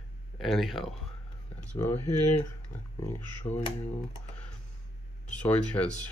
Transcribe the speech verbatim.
Anyhow, let's go here. Let me show you. So it has